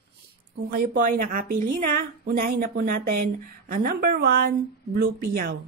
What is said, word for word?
Kung kayo po ay nakapili na, unahin na po natin ang number one, Blue Piyaw.